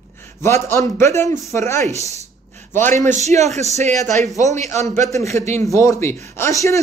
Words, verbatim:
wat aanbidding vereis, waar die Messia gesê het, hy wil nie aanbid en gedien word nie. As jy